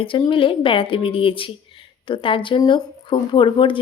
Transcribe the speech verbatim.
একজন মিলে বেড়াতে বেরিয়েছি। তো তার জন্য খুব ভোর ভোর